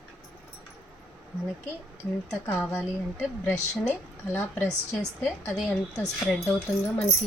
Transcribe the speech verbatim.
మనకి ఎంత కావాలి అంటే బ్రష్ని అలా ప్రెస్ చేస్తే అది ఎంత స్ప్రెడ్ అవుతుందో మనకి